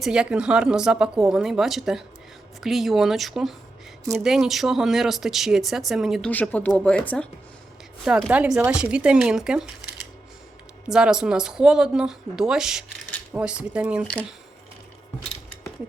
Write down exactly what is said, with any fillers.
Як він гарно запакований, бачите? В клійоночку. Ніде нічого не розтечеться. Це мені дуже подобається. Так, далі взяла ще вітамінки. Зараз у нас холодно, дощ. Ось вітамінки.